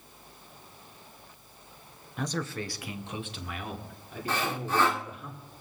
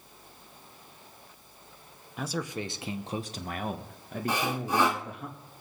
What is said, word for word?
As her face came close to my own, I became aware of the hump